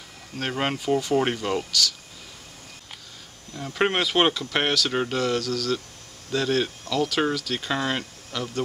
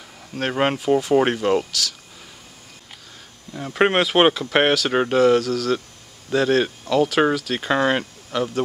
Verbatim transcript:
and they run four forty volts. Now, pretty much what a capacitor does is it that it alters the current of the